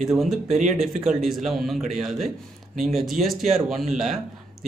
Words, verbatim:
இது வந்து பெரிய டிஃபிகல்ட்டிஸ்லாம் ஒன்றும் கிடையாது. நீங்கள் ஜிஎஸ்டிஆர் ஒன்னில்